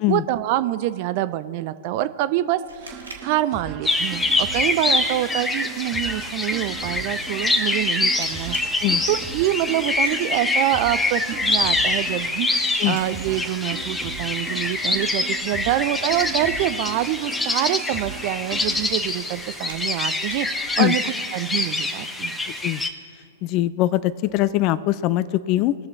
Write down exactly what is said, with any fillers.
वो हुँ। दबाव मुझे ज़्यादा बढ़ने लगता है और कभी बस हार मान लेती हूँ और कई बार ऐसा होता है कि नहीं मुझसे नहीं हो पाएगा, छोड़ो मुझे नहीं करना है। हुँ। तो ये मतलब होता है ना कि ऐसा अ, प्रतिक्रिया आता है जब भी अ, हुँ। ये जो महसूस होता है मुझे, मेरी पहली प्रतिक्रिया डर होता है और डर के बाद ही जो सारे समस्याएँ हैं वो धीरे-धीरे करके सामने आते हैं और हुँ। मैं कुछ कर ही नहीं पाती हूँ। जी। जी, बहुत अच्छी तरह से मैं आपको समझ चुकी हूँ।